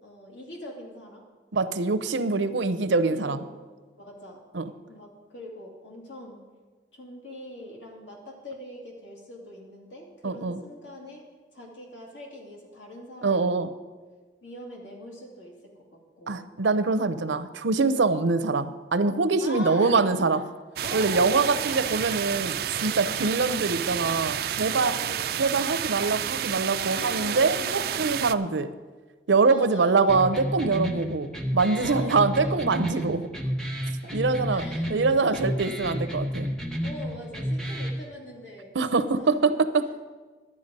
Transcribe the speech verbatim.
어, 이기적인 사람? 맞지. 욕심부리고 이기적인 사람. 어, 맞아. 어. 막 그리고 엄청 좀비랑 맞닥뜨리게 될 수도 있는데 어, 그런 어. 순간에 자기가 살기 위해서 다른 어, 사람을 어. 위험에 내몰 수도 있을 것 같고. 아, 나는 그런 사람 있잖아. 조심성 없는 사람. 아니면 호기심이 아. 너무 많은 사람. 원래 영화 같은 데 보면은 진짜 빌런들 있잖아. 제발, 제발 하지 말라고 하지 말라고 하는데 꼭 하는 사람들. 열어보지 말라고 하는데 꼭 열어보고 만지지 말라고 하는데 꼭 만지고. 이런 사람, 이런 사람 절대 있으면 안 될 것 같아. 어, 맞아. 진짜 못 해봤는데.